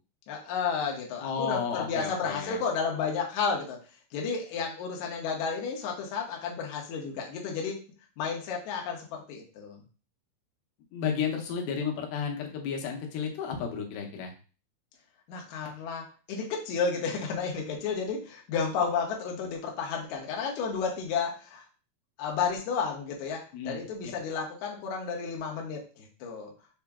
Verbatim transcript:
Heeh, gitu. Aku udah Oh, oke terbiasa oke. berhasil kok dalam banyak hal gitu. Jadi yang urusan yang gagal ini suatu saat akan berhasil juga gitu. Jadi mindset-nya akan seperti itu. Bagian tersulit dari mempertahankan kebiasaan kecil itu apa Bro kira-kira? Nah, karena ini kecil gitu ya, karena ini kecil jadi gampang banget untuk dipertahankan. Karena kan cuma dua, tiga eee, baris doang gitu ya, dan Mhm, itu bisa ya. dilakukan kurang dari lima menit gitu.